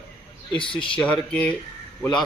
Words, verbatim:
इस शहर के